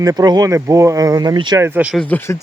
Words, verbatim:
не прогони, бо е, намічається щось досить